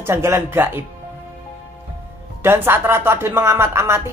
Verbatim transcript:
janggalan gaib. Dan saat Ratu Adil mengamat-amati